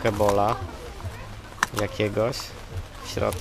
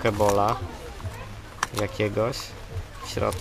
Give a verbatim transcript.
pokebola jakiegoś w środku.